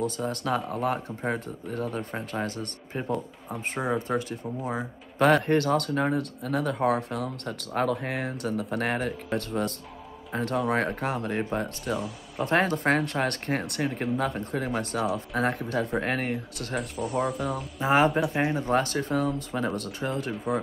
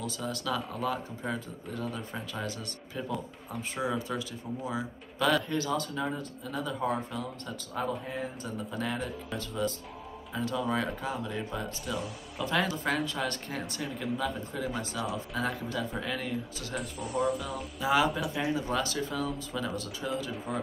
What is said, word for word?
So that's not a lot compared to the other franchises. People, I'm sure, are thirsty for more. But he's also known as another horror film, such as Idle Hands and The Fanatic, which was in its own right a comedy, but still. But fans of the franchise can't seem to get enough, including myself, and that could be said for any successful horror film. Now, I've been a fan of the last two films when it was a trilogy before it